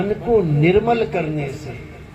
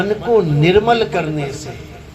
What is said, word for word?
मन को निर्मल करने से